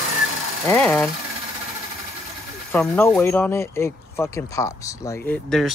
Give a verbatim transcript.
And from no weight on it, it fucking pops. Like, it, there's